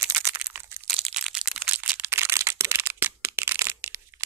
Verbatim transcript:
(no speech)